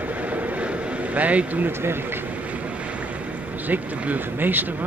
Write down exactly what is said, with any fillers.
Wij doen het werk. Als ik de burgemeester was...